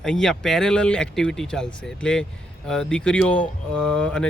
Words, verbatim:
અહીંયા parallel activity ચાલશે, એટલે દીકરીઓ અને